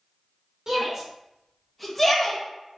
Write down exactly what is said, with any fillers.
Damn it! Damn it!